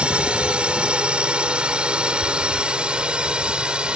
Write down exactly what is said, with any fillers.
(no speech)